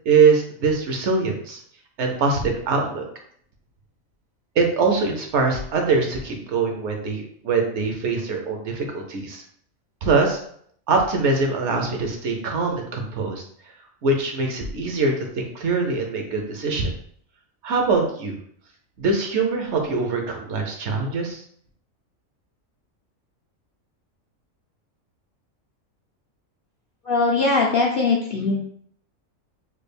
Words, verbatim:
is this resilience and positive outlook. It also inspires others to keep going when they when they face their own difficulties. Plus, optimism allows me to stay calm and composed, which makes it easier to think clearly and make good decisions. How about you? Does humor help you overcome life's challenges? Well, yeah, definitely.